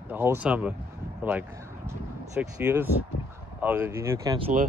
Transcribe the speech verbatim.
The whole summer, for like six years, I was a junior counselor.